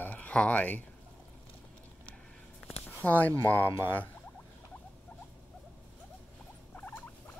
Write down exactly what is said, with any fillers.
Uh, hi. Hi, Mama.